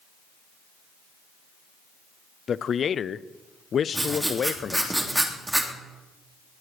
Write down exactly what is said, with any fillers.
The Creator wished to look away from it.